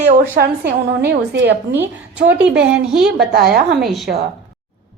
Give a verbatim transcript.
और क्षण से उन्होंने उसे अपनी छोटी बहन ही बताया हमेशा।